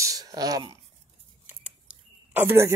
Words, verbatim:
Um, I feel like